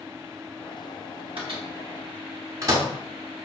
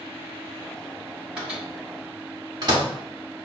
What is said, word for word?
(no speech)